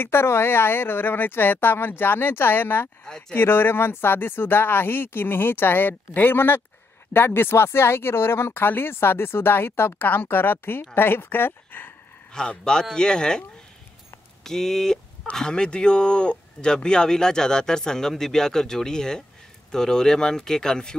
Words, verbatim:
अधिकतर वही आए रोरे मन चाहता मन जाने चाहे ना अच्छा। कि रोरे मन शादीशुदा आही कि नहीं, चाहे ढेर मन डाट विश्वास आहे कि रोरे मन खाली शादीशुदा ही तब काम करत थी टाइप कर। हाँ बात ये है कि हमें दियो जब भी आविला ज्यादातर संगम दिव्या कर जोड़ी है तो रोरे मन के कंफ्यूज